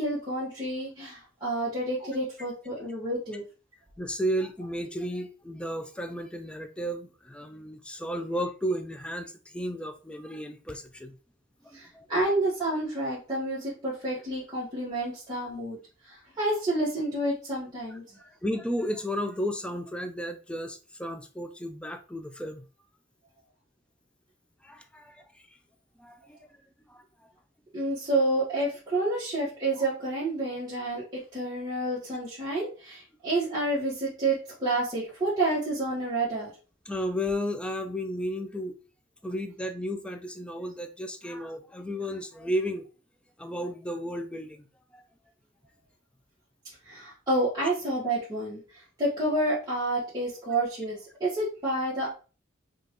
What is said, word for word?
Hill country uh, trajectory, it was so innovative. The serial imagery, the fragmented narrative, um, it's all work to enhance the themes of memory and perception. And the soundtrack, the music perfectly complements the mood. I still listen to it sometimes. Me too, it's one of those soundtracks that just transports you back to the film. Mm, so, if Chrono Shift is your current binge and Eternal Sunshine is a revisited classic, what else is on your radar? Uh, well, I've been meaning to read that new fantasy novel that just came out. Everyone's raving about the world building. Oh, I saw that one. The cover art is gorgeous. Is it by the